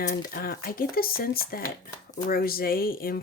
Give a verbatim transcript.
And uh, I get the sense that Rosé